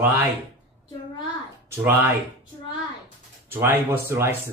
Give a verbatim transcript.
dry, dry, dry, dry, dry was rice.